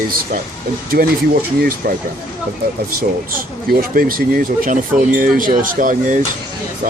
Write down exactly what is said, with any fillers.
Is that, do any of you watch a news programme of, of, of sorts? You watch B B C News or Channel four News or Sky News?